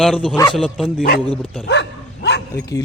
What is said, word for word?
ಯಾರದು ಹೊಲಸೆಲ್ಲ ತಂದು ಇಲ್ಲಿ ಒಗೆದು ಬಿಡ್ತಾರೆ. ಅದಕ್ಕೆ